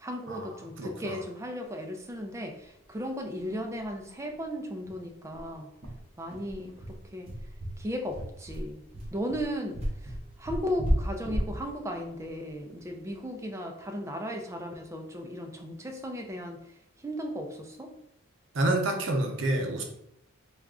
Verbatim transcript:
한국어도 아, 좀 그렇구나. 듣게 좀 하려고 애를 쓰는데 그런 건 일 년에 한 세 번 정도니까 많이 그렇게 기회가 없지. 너는 한국 가정이고 한국 아이인데 이제 미국이나 다른 나라에 자라면서 좀 이런 정체성에 대한 힘든 거 없었어? 나는 딱히 없는 게